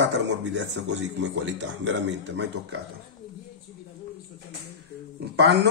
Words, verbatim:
per morbidezza così come qualità, veramente mai toccata. Un panno